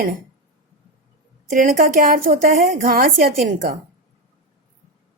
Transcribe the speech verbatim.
तृण का क्या अर्थ होता है? घास या तिनका।